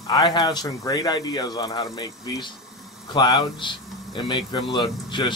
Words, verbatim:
I have some great ideas on how to make these clouds and make them look just